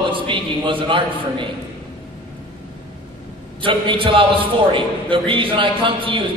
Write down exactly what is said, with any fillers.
Public speaking was an art for me. Took me till I was forty. The reason I come to you is